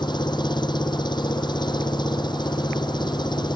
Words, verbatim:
(no speech)